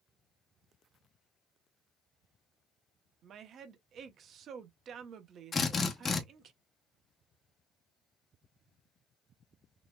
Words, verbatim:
My head aches so damnably. I'm in